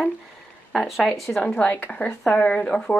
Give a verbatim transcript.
Uh, she, she's on to like her third or fourth